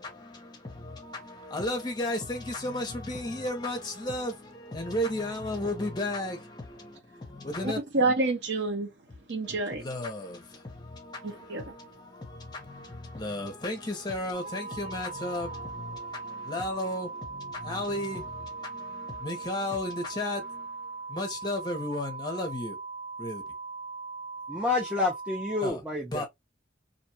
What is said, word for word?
I love you guys. Thank you so much for being here. Much love. And Radio Aman will be back with another. Thank you, June. Enjoy. Love. Thank you. Love. Thank you, Sarah. Thank you, Matop, Lalo, Ali, Mikhail in the chat. Much love, everyone. I love you. Really. Much love to you, uh, my dad.